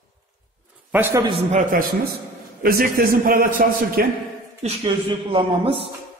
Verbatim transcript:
Başka bir zımpara tıraşımız. Özellikle zımparada çalışırken iş gözlüğü kullanmamız